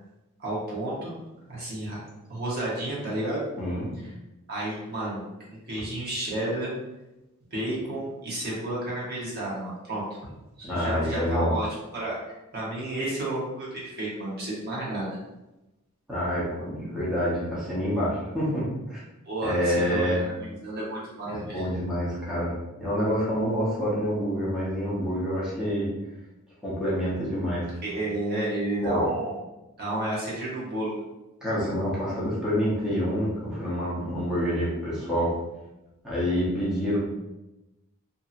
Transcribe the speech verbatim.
ao ponto, assim, ra- rosadinha, tá ligado? Aí, mano, um queijinho cheddar, bacon e cebola caramelizada, mano. Pronto. Ah, Já, aí já é tá bom. ótimo. Pra, pra mim, esse é o hambúrguer perfeito, mano. Não precisa de mais nada. Ai, pô, de verdade, assina embaixo. Porra, cebola É, caramelizada é bom demais, é bom velho. demais, cara. É um negócio que eu não gosto fora de hambúrguer, mas em hambúrguer eu acho que, que complementa demais. É, ele dá Pô, um, dá uma cereja no bolo. cara, semana passada eu experimentei um, eu fui numa, numa hamburgueria com o pessoal, aí pediram.